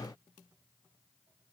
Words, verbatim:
(no speech)